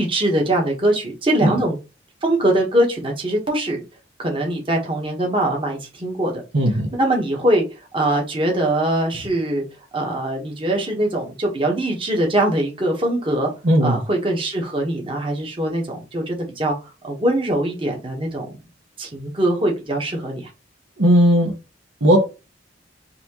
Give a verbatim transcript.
励志的这样的歌曲，这两种风格的歌曲呢，其实都是可能你在童年跟爸爸妈妈一起听过的。嗯，那么你会呃觉得是呃你觉得是那种就比较励志的这样的一个风格，呃嗯会更适合你呢，还是说那种就真的比较呃温柔一点的那种情歌会比较适合你啊？嗯，我